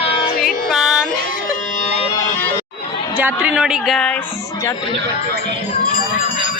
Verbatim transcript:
sweet PAN ಜಾತ್ರೆ ನೋಡಿ guys ಜಾತ್ರೆ